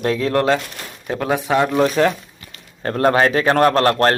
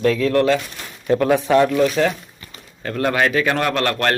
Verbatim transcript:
বেগী ল'লে সেইফালে চাৰ্ট লৈছে সেইফালে ভাইটিয়ে কেনেকুৱা পালা কোৱালিটি